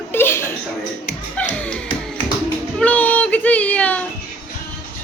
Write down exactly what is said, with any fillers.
vlog ചെയ്യാ